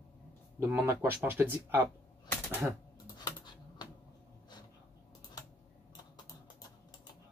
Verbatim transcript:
Demande à quoi je pense, je te dis hop.